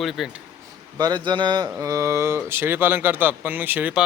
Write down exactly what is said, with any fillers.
कोळी paint. बरेच जण शेळीपालन करतात, पण मग शेळीपालन